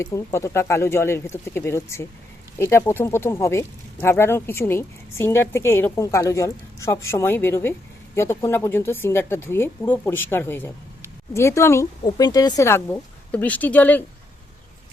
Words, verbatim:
দেখুন কতটা কালো জলের ভেতর থেকে বেরোচ্ছে। এটা প্রথম প্রথম হবে, ঘাবড়ানোর কিছু নেই। সিন্ডার থেকে এরকম কালো জল সব সময়ই বেরোবে, যতক্ষণ না পর্যন্ত সিন্ডারটা ধুয়ে পুরো পরিষ্কার হয়ে যাবে। যেহেতু আমি ওপেন টেরেসে রাখবো, তো বৃষ্টির জলে